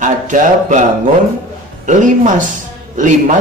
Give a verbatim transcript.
ada bangun limas. Limas